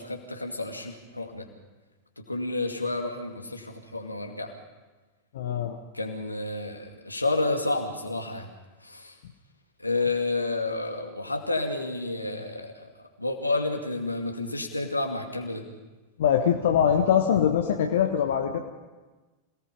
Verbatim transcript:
خدت خمسة وعشرين ركن، كنت كل شويه اروح المستشفى اخد حقنه وارجع. اه كان الشهر صعب صراحه يعني. أه وحتى يعني بابا قال لي ما تنزلش تاني تلعب مع الكلب ده. ما اكيد طبعا، انت اصلا ذات نفسك اكيد هتبقى بعد كده